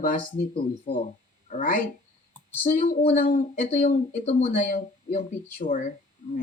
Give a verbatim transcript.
Labas ni Tulfo. Alright? So yung unang, ito yung, ito muna yung, yung picture.